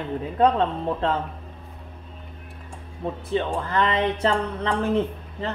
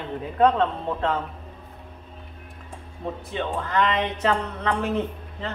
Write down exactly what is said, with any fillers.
gửi đến các là một một triệu hai trăm năm mươi nghìn nhé.